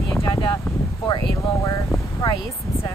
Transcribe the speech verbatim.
the agenda for a lower price instead